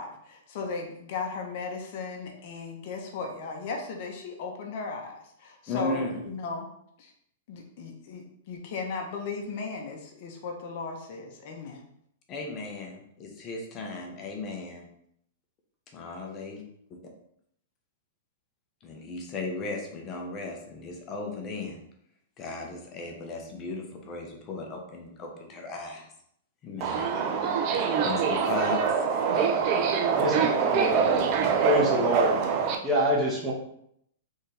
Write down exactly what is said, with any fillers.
So they got her medicine, and guess what, y'all? Yesterday she opened her eyes. So, you Mm. know, d- y- y- you cannot believe man, is, is what the Lord says. Amen. Amen. It's his time. Amen. Hallelujah. And he say rest, we gonna rest, and it's over then. God is able. That's a beautiful praise report. Open, opened her eyes. Amen. Praise the Lord. Yeah, I just want